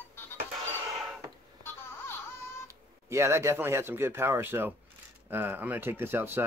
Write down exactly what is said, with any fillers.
Yeah, that definitely had some good power, so uh, I'm going to take this outside.